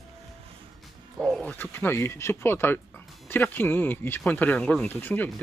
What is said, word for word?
어, 특히나 이 슈퍼 달, 티라킹이 이십 퍼센트 할인하는 건 좀 충격인데?